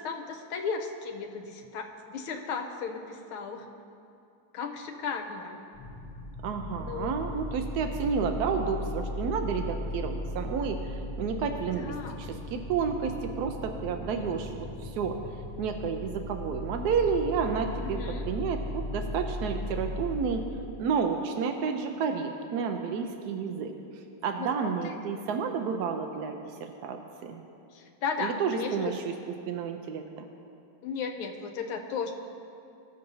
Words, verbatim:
Там Достоевский где-то диссета диссертацию написал. Как шикарно! Ну Ага. Ну, то есть ты оценила, да, удобство, что не надо редактировать самой, вникать в Да. лингвистические тонкости, просто ты отдаешь вот всё некой языковой модели, и она тебе Мгм. подгоняет под достаточно литературный, научный, опять же, корректный английский язык. А Вот в том-то данные и ты сама добывала для диссертации? Или Да-да, тоже с конечно. помощью искусственного интеллекта? Нет нет, вот это тоже